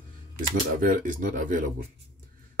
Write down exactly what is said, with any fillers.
It's not avail. It's not available.